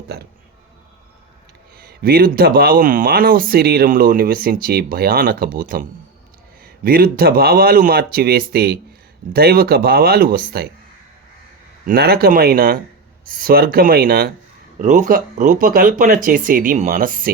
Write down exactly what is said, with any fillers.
విరుద్ధ భావం మానవ శరీరంలో నివసించే భయానక భూతం. విరుద్ధ భావాలు మార్చివేస్తే దైవక భావాలు వస్తాయి. నరకమైన స్వర్గమైన రూక రూపకల్పన చేసేది మనస్సే.